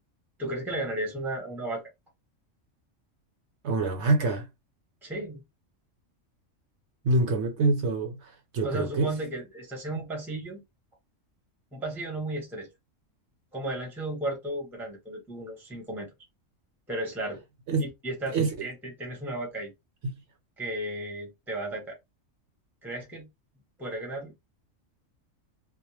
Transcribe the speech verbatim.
¿Tú crees que le ganarías una, a una vaca? A una vaca. Sí. Nunca me he pensado. Yo O sea, creo que suponte es. que estás en un pasillo, un pasillo no muy estrecho, como el ancho de un cuarto grande, ponte tú unos cinco metros, pero es largo. Es, Y, y estás, es, y ti- ti- tienes una vaca ahí que te va a atacar. ¿Crees que podrá ganarle?